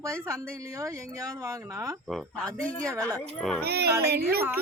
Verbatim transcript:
போய் சந்தையிலயோ எங்கேயாவது வாங்கினா அதிக விலை.